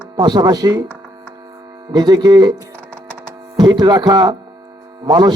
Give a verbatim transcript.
পাশাপাশি নিজেকে ফিট রাখা, মানসিক